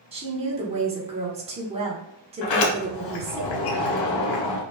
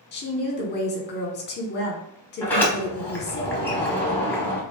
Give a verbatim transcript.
She knew the ways of girls too well to think that it would be safe.